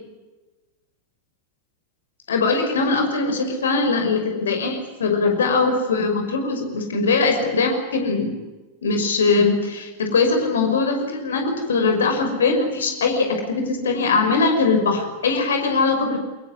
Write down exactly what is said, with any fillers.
أنا باقول لِك إن هو من أكتر المشاكل فعلًا ال اللي كانت مضايقاني في الغردقة وفي مطروح وإس وإسكندرية، لأ إسكندرية ممكن مش كانت كويسة في الموضوع ده، فكرة إن أنا كنت في الغردقة حرفيًا ما فيش أي activities تانية أعملها غير البحر، أي حاجة ليها علاقة بال